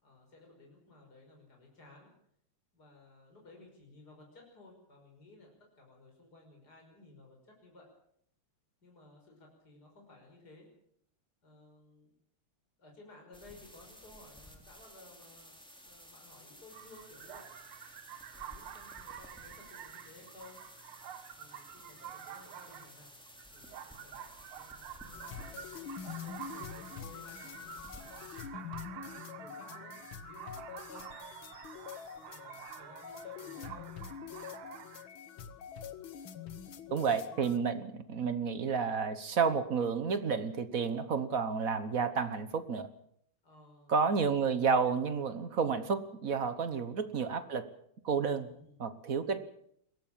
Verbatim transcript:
uh, sẽ đến lúc nào đấy là mình cảm thấy chán, và lúc đấy mình chỉ nhìn vào vật chất thôi, và mình nghĩ là tất cả mọi người xung quanh mình ai cũng nhìn vào vật chất như vậy. Nhưng mà sự thật thì nó không phải là như thế. uh, Ở trên mạng gần đây thì có những câu hỏi là đã bao giờ mà uh, bạn hỏi tôi chưa kiểu như vậy, hay không? Cũng vậy, thì mình mình nghĩ là sau một ngưỡng nhất định thì tiền nó không còn làm gia tăng hạnh phúc nữa. Có nhiều người giàu nhưng vẫn không hạnh phúc do họ có nhiều rất nhiều áp lực, cô đơn hoặc thiếu kết